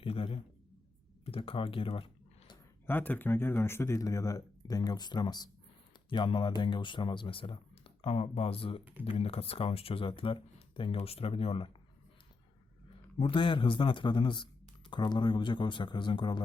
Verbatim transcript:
ileri. Bir de K geri var. Her tepkime geri dönüşlü değildir ya da denge oluşturamaz. Yanmalar denge oluşturamaz mesela. Ama bazı dibinde katısı kalmış çözeltiler denge oluşturabiliyorlar. Burada eğer hızdan hatırladığınız kuralları uygulayacak olursak, hızın kuralları